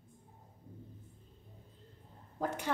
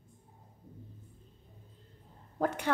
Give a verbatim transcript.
What